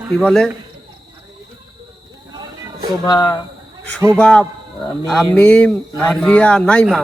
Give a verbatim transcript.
কি বলে শোভা শোভা মিম রিয়া নাইমা